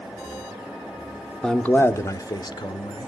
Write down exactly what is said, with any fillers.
I'm glad that I faced Conway.